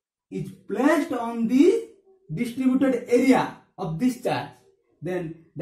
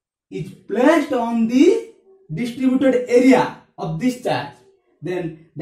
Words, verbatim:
is placed on the distributed area of this charge, then